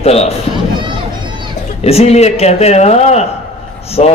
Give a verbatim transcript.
तरफ। इसीलिए कहते हैं ना, सौ